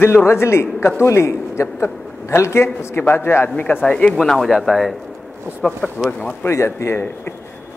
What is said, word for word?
जिल्लु रजली कतूली, जब तक ढल के उसके बाद जो है आदमी का साया एक गुना हो जाता है, उस वक्त तक रोज़ नमाज़ पढ़ी जाती है।